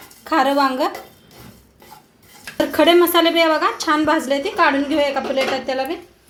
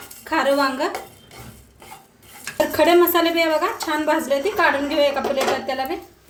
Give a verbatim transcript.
खारं वांग. तर खडे मसाले बी बघा छान भाजले ते, काढून घेऊया एका प्लेटात त्याला बी.